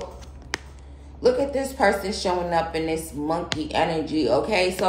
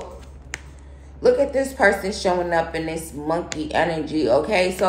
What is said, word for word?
Look at this person showing up in this monkey energy, okay? So